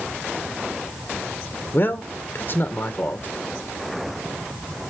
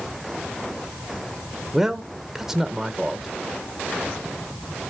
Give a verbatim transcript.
Well, that's not my fault.